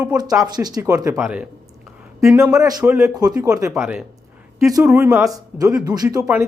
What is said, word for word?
উপর চাপ সৃষ্টি করতে পারে। তিন নম্বরে শরীরে ক্ষতি করতে পারে। কিছু রুই মাছ যদি দূষিত পানি